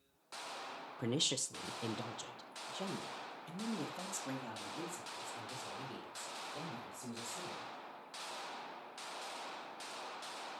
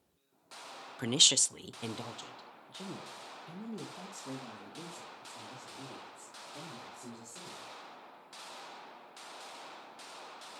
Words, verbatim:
perniciously indulgent, generally, and when the effects break out in insolence and disobedience, then ensues a sin.